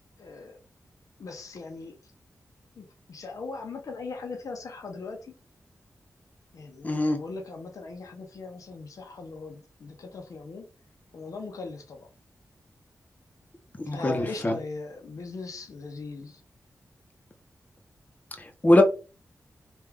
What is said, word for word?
آه، بس يعني مش هو عامة أي حاجة فيها صحة دلوقتي، يعني أنا مهم. بقول لك عامة أي حاجة فيها مثلا صحة اللي هو الدكاترة في العموم، الموضوع مكلف طبعا. آه، مكلف قشطة، فعلا. هي بيزنس لذيذ. ولا